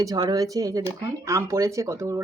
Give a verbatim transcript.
ঝড় হয়েছে, এই যে দেখুন আম পড়েছে কত